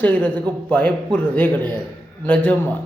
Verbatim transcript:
செய்கிறதுக்கு பயப்படுறதே கிடையாது. நிஜமாக